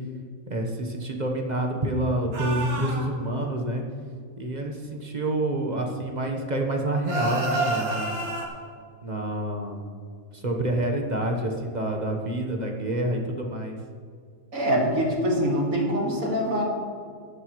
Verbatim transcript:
é, se sentir dominado pela, pelos impulsos humanos, né? E ele se sentiu assim, mais, caiu mais na real, né? na, sobre a realidade assim, da, da vida, da guerra e tudo mais. É, porque, tipo assim, não tem como você levar